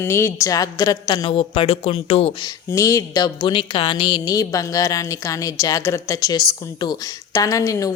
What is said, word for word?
నీ జాగ్రత్త నువ్వు పడుకుంటూ నీ డబ్బుని కానీ నీ బంగారాన్ని కానీ జాగ్రత్త చేసుకుంటూ తనని నువ్వు